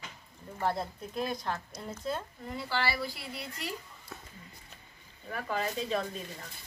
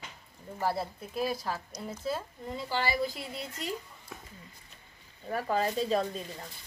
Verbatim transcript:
বাজার থেকে শাক এনেছে, নুনে কড়াই বসিয়ে দিয়েছি। এবার কড়াইতে জল দিয়ে দিলাম।